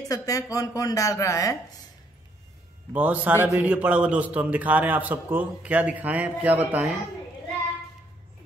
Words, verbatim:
देख सकते हैं कौन कौन डाल रहा है। बहुत सारा वीडियो पड़ा हुआ दोस्तों, हम दिखा रहे हैं आप सबको। क्या दिखाएं, क्या बताएं।